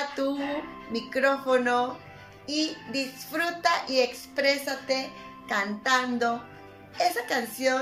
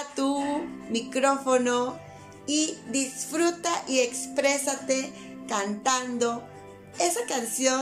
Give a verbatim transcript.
tu micrófono y disfruta y exprésate cantando esa canción